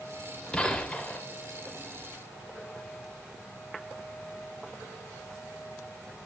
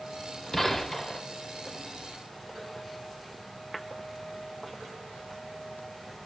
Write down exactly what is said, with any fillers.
(no speech)